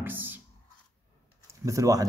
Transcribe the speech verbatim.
مثل واحد